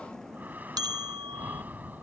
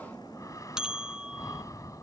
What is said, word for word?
(no speech)